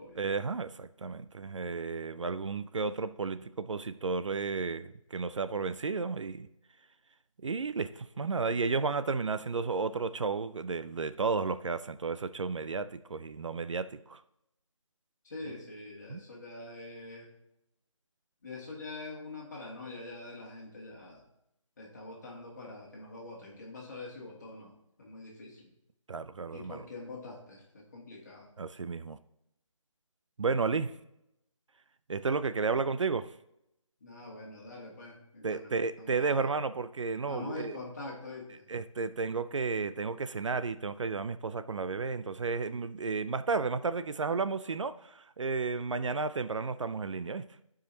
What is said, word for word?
Eh, ajá, exactamente. Eh, algún que otro político opositor eh, que no sea por vencido y, y listo, más nada. Y ellos van a terminar haciendo so- otro show de, de todos los que hacen, todos esos shows mediáticos y no mediáticos. Sí, sí, ya eso ya es, de eso ya es una paranoia ya de la gente, ya está votando para que no lo voten. ¿Quién va a saber si votó o no? Es muy difícil. Claro, claro, ¿Y por hermano. quién votaste? Es complicado. Así mismo. Bueno, Ali, esto es lo que quería hablar contigo. Ah, bueno, dale pues, mi Te, pana. te, te dejo, Estamos, hermano, porque no, estamos en eh, contacto, ¿viste? este, tengo que, tengo que cenar y tengo que ayudar a mi esposa con la bebé. Entonces, mm, eh, más tarde, más tarde quizás hablamos. Si no, eh, mañana temprano estamos en línea, ¿viste?